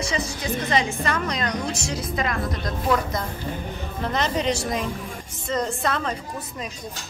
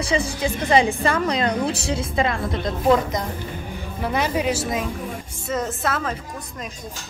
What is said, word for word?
Сейчас тебе сказали, самый лучший ресторан, вот этот Порто, на набережной, с самой вкусной кухней.